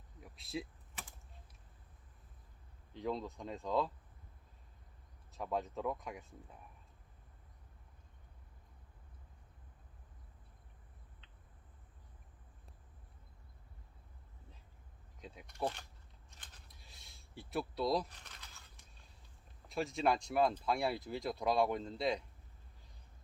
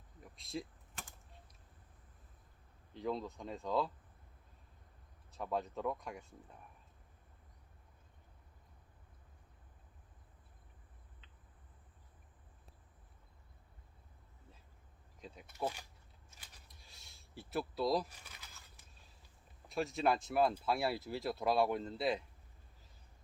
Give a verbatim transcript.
역시 이 정도 선에서 잡아주도록 하겠습니다. 네, 이렇게 됐고, 이쪽도 쳐지진 않지만 방향이 좀 왼쪽으로 돌아가고 있는데